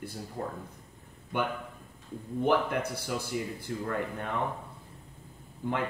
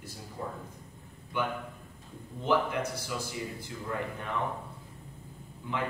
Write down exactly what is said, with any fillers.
is important. But what that's associated to right now might